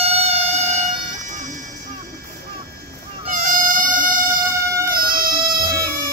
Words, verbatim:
(no speech)